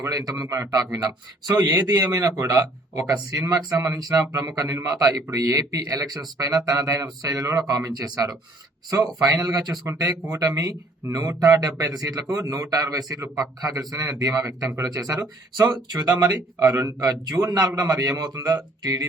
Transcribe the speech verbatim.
కూడా ఇంతకుముందు మనం టాక్ విన్నాం. సో ఏది ఏమైనా కూడా ఒక సినిమాకి సంబంధించిన ప్రముఖ నిర్మాత ఇప్పుడు ఏపీ ఎలక్షన్స్ పైన తనదైన శైలిలో కూడా కామెంట్ చేశాడు. సో ఫైనల్ గా చూసుకుంటే కూటమి నూట డెబ్బై ఐదు సీట్లకు నూట అరవై సీట్లు పక్కా గెలుస్తుందని ధీమా వ్యక్తం కూడా చేశారు. సో చూద్దాం మరి జూన్ నాలుగున మరి ఏమవుతుందో టీడీపీ